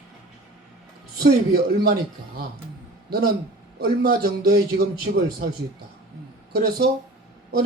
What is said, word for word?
수입이 얼마니까 음. 너는 얼마 정도의 지금 집을 살 수 있다. 음. 그래서